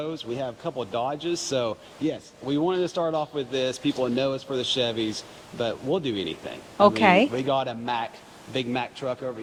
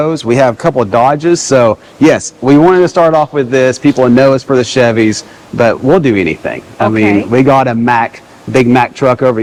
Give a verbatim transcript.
We have a couple of Dodges, so yes, we wanted to start off with this. People know us for the Chevys, but we'll do anything. I okay. mean, we got a Mack, big Mack truck over